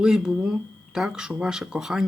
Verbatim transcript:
Колись було так, що ваше кохання